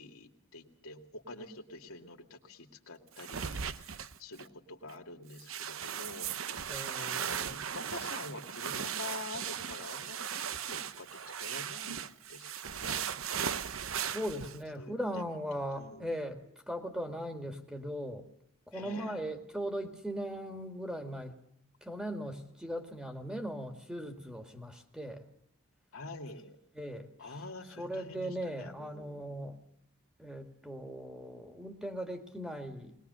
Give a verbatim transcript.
って言って他の人と一緒に乗るタクシー使ったりすることがあるんですけれども、お母さんは車からあんまりとかって使わないんですか？そうですね。普段は、ええ使うことはないんですけど、この前、ちょうどいちねんぐらい前、去年のしちがつにあの目の手術をしまして、はい。ええああ、それそれ大変ででしたね、ね。あの、えっと、運転ができない